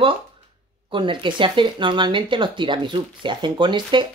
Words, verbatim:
con el que se hace normalmente los tiramisú. Se hacen con este